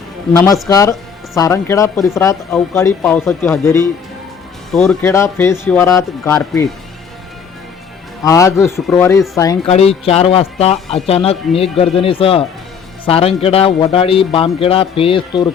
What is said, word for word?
नमस्कार. सारंगखेडा परिसरात अवकाळी पावसाची हजेरी. तोरखेडा फेज शिवारात गारपीट. आज शुक्रवारी सायंकाळी चार वाजता अचानक मेघगर्जनेसह सारंगखेडा, वडाळी, बामखेडा, फेज, तोर